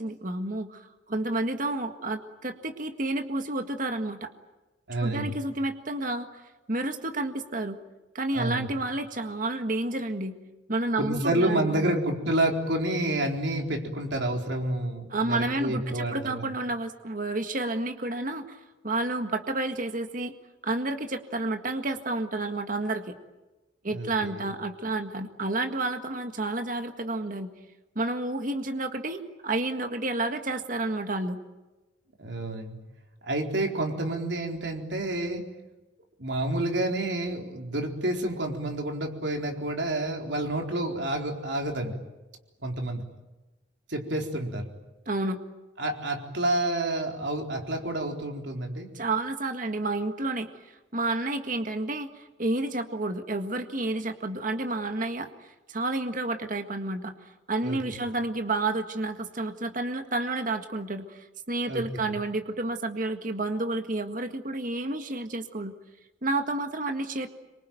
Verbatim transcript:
వామ్మో! కొంతమందితో ఆహ్, కత్తెకి తేనె పూసి ఒత్తుతారనమాట. చూడ్డానికి అదే. సుతిమెత్తంగా మెరుస్తూ కనిపిస్తారు. కానీ అలాంటి అవును. వాళ్ళే చాలా డేంజర్ అండి. మనం కొన్ని సార్లు మన నమ్ముకుంటారు. దగ్గర గుట్టు లాక్కొని అన్నీ పెట్టుకుంటారు అవసరం ఆ! మనమేం మేరకు గుట్టు ఎక్కువ చప్పుడు వాడతారు. కాకుండా ఉన్న వస్ వ విషయాలన్నీ కూడాను వాళ్ళు బట్టబయలు చేసేసి అందరికి చెప్తారనమాట. టంకేస్తా ఉంటారనమాట అందరికి. ఇట్లా అంట, అదే. అట్లా అంట అని. అలాంటి వాళ్ళతో మనం చాలా జాగ్రత్తగా ఉండాలి. మనం ఊహించిందొకటి, అయ్యిందొకటి అలాగా చేస్తారనమాట ఆళ్ళు. అవునండి. అయితే కొంతమంది ఏంటంటే, మామూలుగానే దురుద్దేశం కొంతమందికి ఉండకపోయినా కూడా వాళ్ళ నోట్లో ఆగ ఆగదండి కొంతమందికి. చెప్పేస్తుంటారు. అవును. అ అట్లా అవు అట్లా కూడా అవుతూ ఉంటుందండి? చాలా సార్లండి మా ఇంట్లోనే. మా అన్నయ్యకేంటంటే ఏది చెప్పకూడదు. ఎవ్వరికీ ఏది చెప్పొద్దు. అంటే మా అన్నయ్య చాలా ఇంట్రోవర్ట్ టైప్ అనమాట. అన్ని ఓకే. విషయాలు తనకి బాధొచ్చినా, కష్టమొచ్చినా తనలో తనలోనే దాచుకుంటాడు. స్నేహితులకి ఓకే. కానివ్వండి, కుటుంబ సభ్యులకి, బంధువులకి ఎవ్వరికీ కూడా ఏమీ షేర్ చేసుకోడు. నాతో మాత్రం అన్నీ షేర్